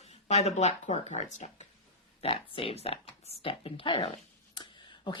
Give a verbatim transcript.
by the black core cardstock. That saves that step entirely. Okay.